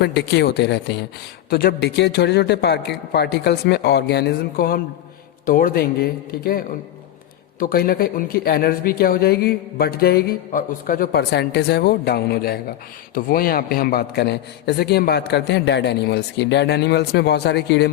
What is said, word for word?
में डिके होते रहते हैं। तो जब डिके छोटे छोटे पार्टिकल्स में ऑर्गेनिज्म को हम तोड़ देंगे, ठीक है, तो कहीं ना कहीं उनकी एनर्जी भी क्या हो जाएगी, बढ़ जाएगी, और उसका जो परसेंटेज है वो डाउन हो जाएगा। तो वो यहाँ पे हम बात करें, जैसे कि हम बात करते हैं डेड एनिमल्स की। डेड एनिमल्स में बहुत सारे कीड़े